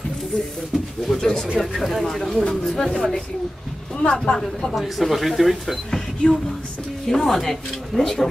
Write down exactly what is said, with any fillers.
뭐가 좋아? 엄마 아빠 봐봐. 있어봐, 그린티 웨이트. 이거 봤어. 기능하네.